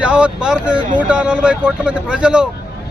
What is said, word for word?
యావత్ భారతదేశ నూట నలభై కోట్ల మంది ప్రజలు